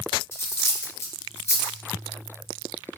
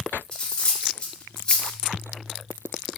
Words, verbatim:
(no speech)